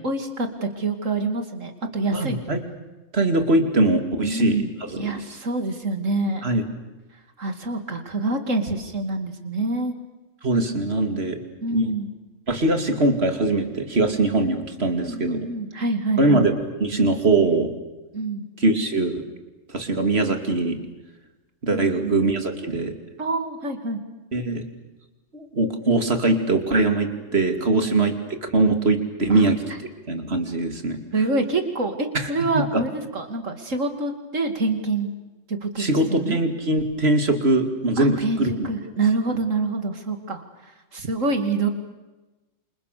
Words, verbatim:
美味しかった記憶ありますね。あとあ、でも、安い。大体どこ行っても美味しいうん。はず。いや、そうですよね。はい。あ、そうか、香川県出身なんですね。そうですね。なんで、に、うん。まあ、東、今回初めて東日本には来たんですけど、うんうんうん。はいはいはい。それまで西の方、うん。九州、私が宮崎、大学宮崎で、ああ、はいはい。で、お大阪行って、岡山行って、鹿児島行って、熊本行って、宮あ、城来て、みたいな感じですね。すごい、結構、え、それは、あなんか、れですか？なんか仕事で転勤ってことで仕事、すよね。転勤、転職、もうあ、全部ひっくるめ転職。てです。なるほど、なるほど、そうか。すごい二度。